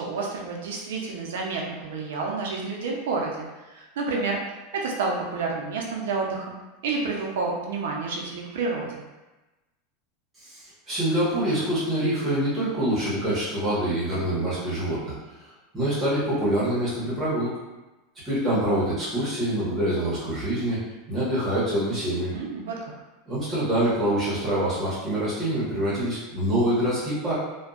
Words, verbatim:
острова действительно заметно повлияло на жизнь людей в городе. Например, это стало популярным местом для отдыха или привлекло внимание жителей к природе. В Сингапуре искусственные рифы не только улучшили качество воды и вернули морских животных, но и стали популярным местом для прогулок. Теперь там проводят экскурсии, наблюдают за морской жизнью и отдыхают целыми семьями. М, вот как. В Амстердаме плавучие острова с морскими растениями превратились в новый городский парк.